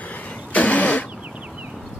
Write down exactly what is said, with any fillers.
(no speech)